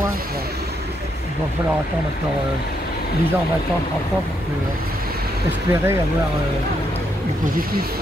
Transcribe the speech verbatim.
Il va falloir attendre encore euh, dix ans, vingt ans, trente ans pour que, euh, espérer avoir euh, du positif.